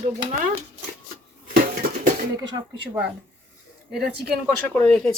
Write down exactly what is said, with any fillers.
দেবো না, ছেলেকে সব কিছু বাদ। এটা চিকেন কষা করে রেখেছি।